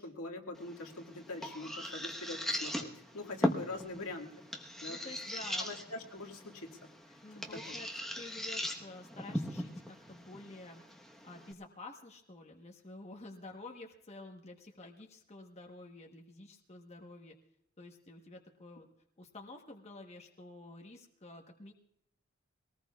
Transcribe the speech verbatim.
в голове подумать, а что будет дальше, мы по шагу вперед посмотрим. Ну, хотя бы разные варианты. Да? То есть, да, она всегда, что может случиться. Ну, получается, ты живешь, стараешься жить как-то более а, безопасно, что ли, для своего здоровья в целом, для психологического здоровья, для физического здоровья. То есть у тебя такая вот установка в голове, что риск как минимум